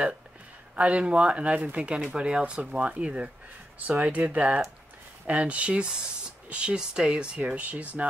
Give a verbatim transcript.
that I didn't want, and I didn't think anybody else would want either. So I did that, and she's she stays here. She's not